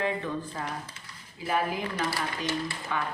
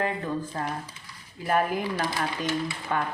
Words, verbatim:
doon sa ilalim ng ating pot.